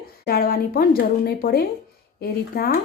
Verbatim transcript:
ચાળવાની પણ જરૂર નહીં પડે એ રીતના